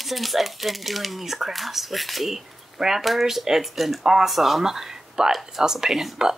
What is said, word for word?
Since I've been doing these crafts with the wrappers, it's been awesome, but it's also a pain in the butt.